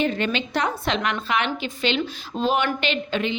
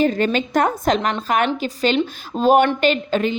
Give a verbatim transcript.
Remake था। सलमान खान की film wanted